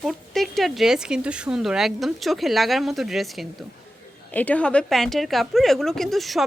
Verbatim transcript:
প্রত্যেকটা ড্রেস কিন্তু সুন্দর, একদম চোখে লাগার মতো ড্রেস। কিন্তু এটা হবে প্যান্টের কাপড়। এগুলো কিন্তু সব